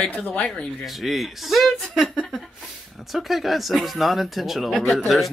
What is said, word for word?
Right to the White Ranger. Jeez. That's okay, guys. That was non-intentional. We'll, we'll There's